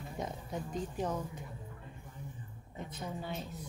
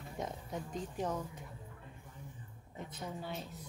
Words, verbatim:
the, the detailed. It's so nice.